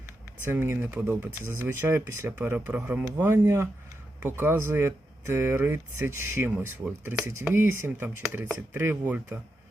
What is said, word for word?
Це мені не подобається. Зазвичай після перепрограмування показує тридцять чимось вольт. тридцять вісім там, чи тридцять три вольта.